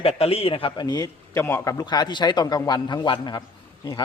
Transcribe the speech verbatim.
แบตเตอรี่นะครับอันนี้จะเหมาะกับลูกค้าที่ใช้ตอนกลางวันทั้งวันนะครับ